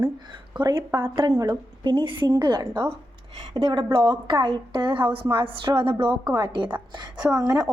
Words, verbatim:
കുറേ പാത്രങ്ങളും പിന്നെ ഈ സിങ്ക് കണ്ടോ, ഇതിവിടെ ബ്ലോക്കായിട്ട് ഹൗസ് മാസ്റ്റർ വന്ന് ബ്ലോക്ക് മാറ്റിയതാണ്. സോ അങ്ങനെ